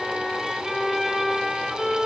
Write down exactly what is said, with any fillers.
(no speech)